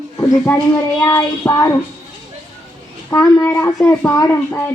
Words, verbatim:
புது தலைமுறையாய் பாரும் காமராசர் பாடம்